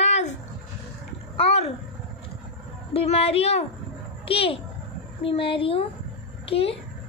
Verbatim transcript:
और बीमारियों के बीमारियों के